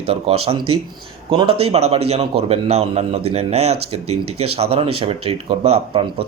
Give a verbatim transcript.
বিতর্ক অশান্তি কোনোটাতেই বাড়াবাড়ি যেন করবেন না। অন্যান্য দিনের ন্যায় আজকের দিনটিকে সাধারণ হিসেবে ট্রিট করবার আপ্রাণ